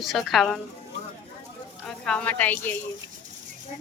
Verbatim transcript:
ખાવાનું ખાવા માટે આવી ગયા.